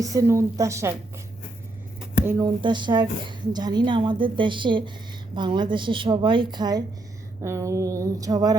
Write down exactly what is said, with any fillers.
সে নোনতা শাক, এই নোনতা শাক জানি না আমাদের দেশে বাংলাদেশে সবাই খায়, সবার